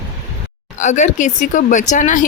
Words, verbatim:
अगर किसी को बचाना है